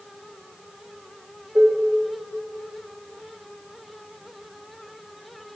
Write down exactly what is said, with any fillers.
(no speech)